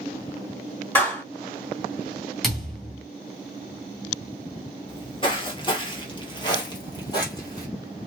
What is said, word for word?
(no speech)